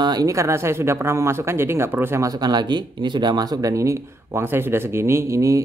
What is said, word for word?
Uh, ini karena saya sudah pernah memasukkan, jadi nggak perlu saya masukkan lagi. Ini sudah masuk dan ini uang saya sudah segini. Ini